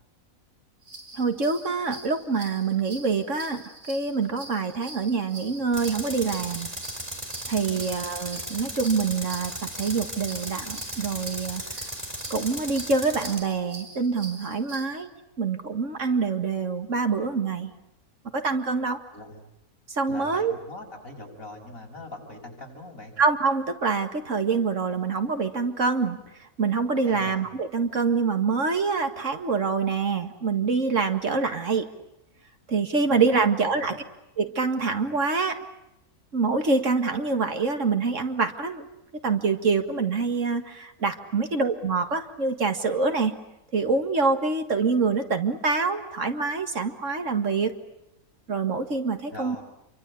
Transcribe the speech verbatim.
Hồi trước á, lúc mà mình nghỉ việc á, cái mình có vài tháng ở nhà nghỉ ngơi, hổng có đi làm, thì, ờ, nói chung mình, à, tập thể dục đều đặn, rồi, à, cũng đi chơi với bạn bè, tinh thần thoải mái, mình cũng ăn đều đều ba bữa một ngày, mà có tăng cân đâu. Xong Là bạn mới cũng có tập thể dục rồi nhưng mà nó vẫn bị tăng cân, đúng hông bạn? Hông, hông, tức là cái thời gian vừa rồi là mình hổng có bị tăng cân, mình hông có đi làm, À. hổng bị tăng cân, nhưng mà mới á tháng vừa rồi nè, mình đi làm trở lại, thì khi mà đi làm trở À, lại cái việc căng thẳng quá, mỗi khi căng thẳng như vậy á là mình hay ăn vặt lắm, cái tầm chiều chiều cái mình hay, a, đặt mấy cái đồ ngọt á, như trà sữa nè, thì uống vô cái tự nhiên người nó tỉnh táo, thoải mái, sảng khoái làm việc. Rồi mỗi khi mà thấy công Rồi.